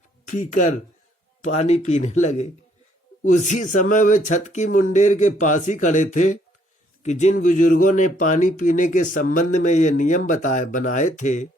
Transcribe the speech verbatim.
पीकर पानी पीने लगे। उसी समय वे छत की मुंडेर के पास ही खड़े थे कि जिन बुजुर्गों ने पानी पीने के संबंध में ये नियम बताए बनाए थे